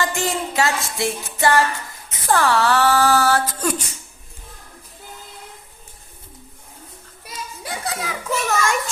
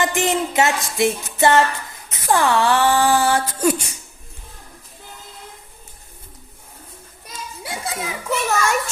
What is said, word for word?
Saatin kaç tik tak, saat üç. Ne kadar kolay.